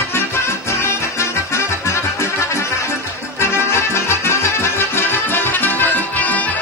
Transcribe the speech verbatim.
(no speech)